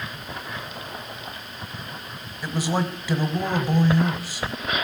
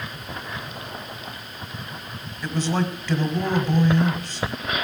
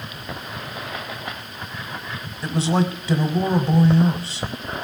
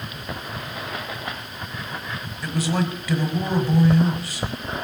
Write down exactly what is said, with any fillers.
It was like an aurora borealis.